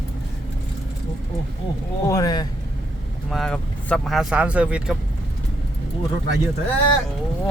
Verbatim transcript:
โอ้โหโอ้โหเนี่ยมากับสับมหาสารเซอร์วิสครับรถอะไรเยอะแท้โอ้